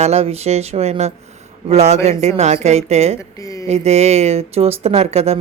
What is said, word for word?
చాలా విశేషమైన వ్లాగ్ అండి. నాకైతే ఇదే చూస్తున్నారు కదా